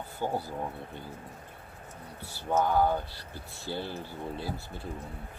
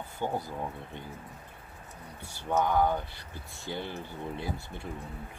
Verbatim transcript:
Vorsorge reden. Und zwar speziell so Lebensmittel und